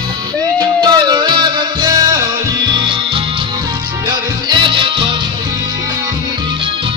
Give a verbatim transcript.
Did your mother ever tell you that it's